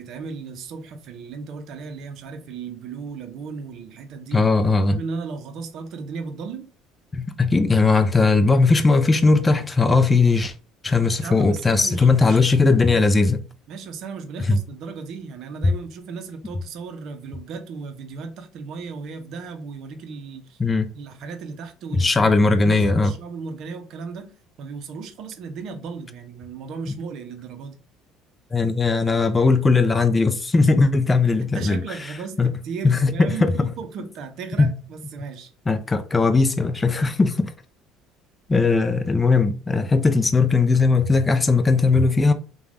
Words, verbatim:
بيتعمل الصبح في اللي انت قلت عليها، اللي هي مش عارف البلو لاجون والحتت اه دي. اه آه. ان انا لو غطست اكتر الدنيا بتضلم. اكيد يعني، ما انت البحر مفيش مفيش نور تحت، فاه في شمس يا فوق عم بس وبتاع، احنا بس طول ما انت على بنشوف. الوش كده الدنيا لذيذة. ماشي بس انا مش بنغطس للدرجه دي يعني. انا دايما بشوف الناس اللي بتقعد تصور فلوجات وفيديوهات تحت الميه وهي في دهب، ويوريك ال- مم. الحاجات اللي تحت الشعاب والكائنات المرجانية اه. والشعاب المرجانيه والكلام ده. ما بيوصلوش خالص ان الدنيا تضلم يعني. الموضوع مش مقلق للدرجه دي. يعني انا بقول كل اللي عندي وانت اعمل اللي انت تعمله. شكلك غطست كتير فاهم وكنت هتغرق بس ماشي. ك- كوابيس يا باشا. آه، المهم، آه، حتة السنوركلينج دي زي ما قلت لك أحسن مكان تعمله فيها